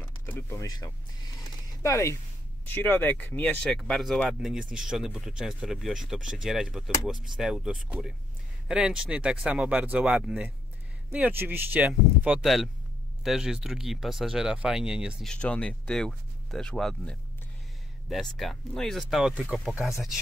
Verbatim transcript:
To by pomyślał. Dalej, środek, mieszek, bardzo ładny, niezniszczony, bo tu często robiło się to przedzierać, bo to było z pseudoskóry. Ręczny, tak samo bardzo ładny. No i oczywiście fotel, też jest drugi pasażera, fajnie, niezniszczony. Tył, też ładny. Deska. No i zostało tylko pokazać